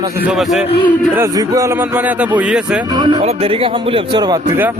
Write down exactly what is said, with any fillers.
চব আছে এতিয়া জুই পোৱা অলপমান মানে এটা বহি আছে অলপ দেৰিকে খাম বুলি ভাবিছো আৰু ভাতকেইটা